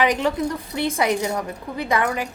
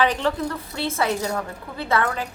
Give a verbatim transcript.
আর এগুলো কিন্তু ফ্রি সাইজের হবে, খুবই দারুণ একটা